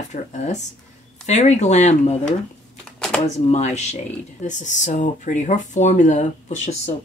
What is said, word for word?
After Us. Fairy Glam Mother was my shade. This is so pretty. Her formula was just so